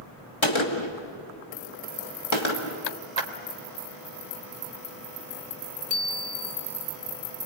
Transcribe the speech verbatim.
(no speech)